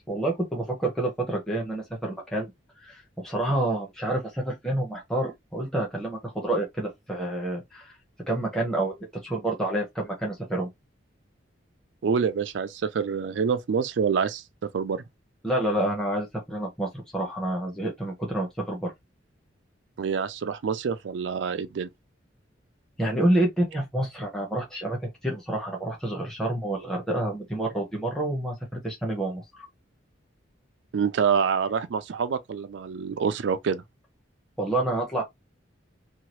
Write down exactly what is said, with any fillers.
والله كنت بفكر كده الفترة الجاية إن أنا أسافر مكان، وبصراحة مش عارف أسافر فين ومحتار، فقلت أكلمك أخد رأيك كده في في كام مكان، أو أنت تشوف برضه عليا في كام مكان أسافرهم. قول يا باشا، عايز تسافر هنا في مصر ولا عايز تسافر بره؟ لا لا لا، أنا عايز أسافر هنا في مصر بصراحة، أنا زهقت من كتر ما بسافر بره. هي عايز تروح مصيف ولا ايه الدنيا؟ يعني قول لي إيه الدنيا في مصر، أنا ما رحتش أماكن كتير بصراحة، أنا ما رحتش غير شرم والغردقة دي مرة ودي مرة، وما سافرتش تاني جوه مصر. انت رايح مع صحابك ولا مع الأسرة وكده؟ والله أنا هطلع